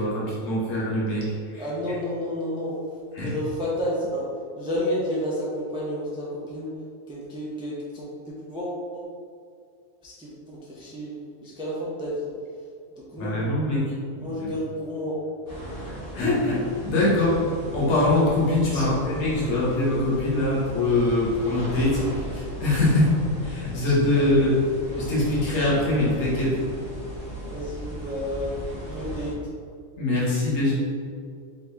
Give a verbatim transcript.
voilà, qui vont faire allumer. Ah non, non, non, non, non. Erreur fatale, ça. Jamais dire à sa compagne ou sa copine qu'elles qu'elles- qu'elles- qu'elles ont des pouvoirs, parce qu'ils vont te faire chier jusqu'à la fin de ta vie. Donc Bah non, non, mec. moi je garde pour moi. D'accord. En parlant de copine, tu m'as rappelé, mec, je dois appeler ma copine là pour, le, pour notre date. je te- je t'expliquerai après, mais t'inquiète. Vas-y, bah, bonne date. Merci, B G.